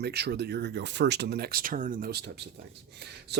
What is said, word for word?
make sure that you're going to go first in the next turn and those types of things. So